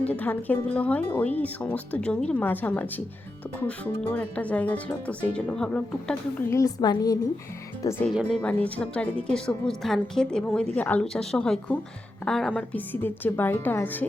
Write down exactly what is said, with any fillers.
যে ধান ক্ষেতগুলো হয় ওই সমস্ত জমির মাঝামাঝি। তো খুব সুন্দর একটা জায়গা ছিল, তো সেই জন্য ভাবলাম টুকটাক একটু রিলস বানিয়ে নিই, তো সেই জন্যই বানিয়েছিলাম। চারিদিকে সবুজ ধান ক্ষেত এবং ওইদিকে আলু চাষও হয় খুব। আর আমার পিসিদের যে বাড়িটা আছে